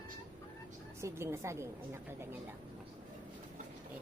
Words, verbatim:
seedling na saging ay nakaganyan lang. Okay.